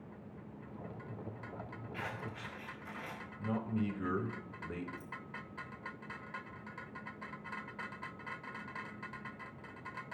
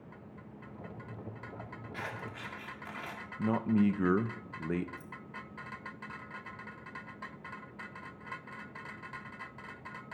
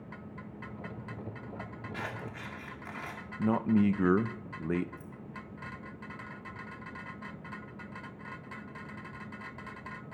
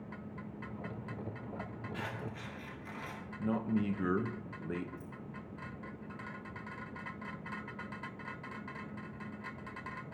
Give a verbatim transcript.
Not meager, late.